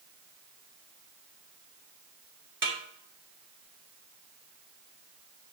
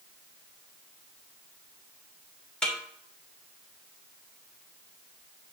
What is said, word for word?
(no speech)